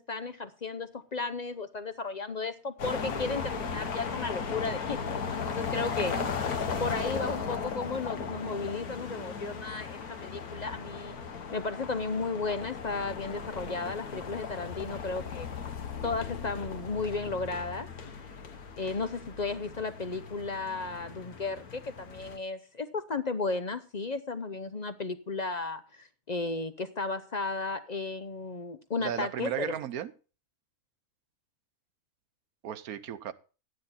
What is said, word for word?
están ejerciendo estos planes o están desarrollando esto porque quieren terminar ya con la locura de Egipto. Entonces creo que por ahí va un poco cómo nos, nos moviliza, nos emociona esta película. A mí me parece también muy buena, está bien desarrollada. Las películas de Tarantino creo que todas están muy bien logradas. Eh, no sé si tú hayas visto la película Dunkerque, que también es, es bastante buena, sí, esa más bien es una película eh, que está basada en un ¿La ataque. ¿La Primera Guerra Mundial? ¿O estoy equivocado?